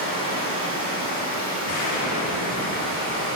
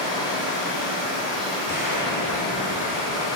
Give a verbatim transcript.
(no speech)